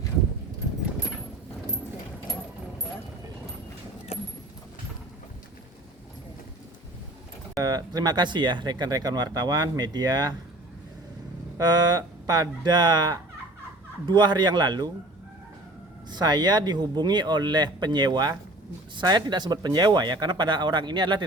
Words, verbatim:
Terima kasih ya rekan-rekan wartawan media. Eh, pada dua hari yang lalu saya dihubungi oleh penyewa. Saya tidak sebut penyewa ya, karena pada orang ini adalah